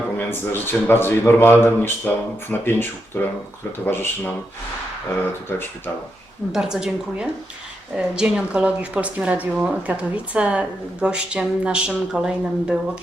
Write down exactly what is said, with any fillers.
pomiędzy życiem bardziej normalnym niż to w napięciu, które, które towarzyszy nam tutaj w szpitalu. Bardzo dziękuję. Dzień Onkologii w Polskim Radiu Katowice. Gościem naszym kolejnym był